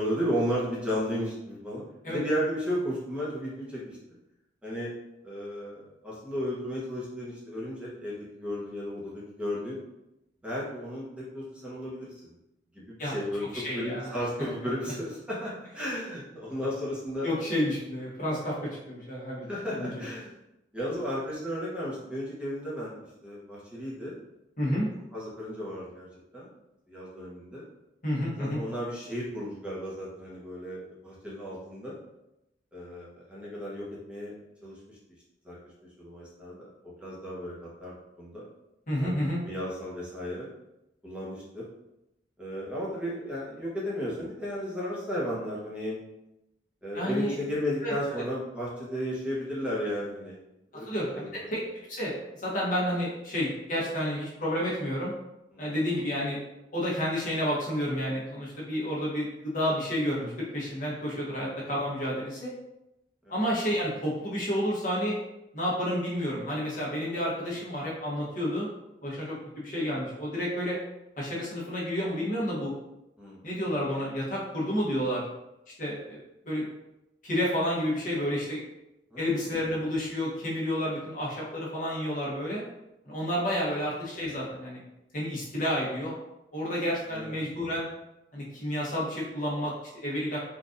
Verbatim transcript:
Orada değil mi? Onlar da bir canlıymış gibi falan. Bir de Evet. bir yerde bir şey okumuştum ben, çok ilgimi çekmişti. Hani, eee, aslında o öldürmeye çalıştığın, işte, örümcek, evdeki gördüğün ya da odadaki gördüğün, belki onun tek dostu sen olabilirsin gibi bir Ya, şey. Böyle çok çok şey beni ya. sarstı böyle bir söz. Ondan sonrasında Yok şeymiş, eee, Franz Kafka çıkıyormuş ha hani ölünce. Yalnız o arkadaşından örnek vermişti. Bir önceki evimde ben, işte, bahçeliydi. Hı hı. Çok fazla karınca vardı gerçekten yaz döneminde. Hı hı. Hı Zaten hı. onlar bir şehir kurmuş galiba zaten, hani, böyle, bahçenin altında. Eee, her ne kadar yok etmeye çalışmıştı, işte, kız arkadaşım yaşıyordu o esnada. O biraz daha böyle gaddardı bu konuda. Hı hı. Hı Eee, hı. kimyasal vs. kullanmıştı. Eee, ama tabii, yani, yok edemiyorsun. Bir de, yani, zararsız hayvanlar. Hani, eee, evin Yani, içine evet, girmedikten evet. sonra bahçede yaşayabilirler, yani, hani. Öyle bir Katılıyorum. şey Ya, bir var. de tek tükse zaten ben, hani, şey, gerçekten, hani, hiç problem etmiyorum. Hı hı. Eee, dediğin gibi, yani, o da kendi şeyine baksın diyorum, yani. Sonuçta bir orada bir gıda, bir şey görmüştür, peşinden koşuyordur hayatta kalma mücadelesi. Evet. Ama şey, yani, toplu bir şey olursa, hani, ne yaparım bilmiyorum. Hani, mesela benim bir arkadaşım var, hep anlatıyordu. Başına çok kötü bir şey gelmiş. O direkt böyle haşere sınıfına giriyor mu bilmiyorum da bu, Hımm. ne diyorlardı ona, yatak kurdu mu diyorlar. İşte, eee, böyle pire falan gibi bir şey, böyle, işte, Hımm. elbiselerine bulaşıyor, kemiriyorlar, bütün ahşapları falan yiyorlar böyle. Onlar bayağı böyle artık şey zaten, hani, seni istila ediyor. Orada gerçekten, hani, Evet. mecburen, hani, kimyasal bir şey kullanmak, işte, eve giden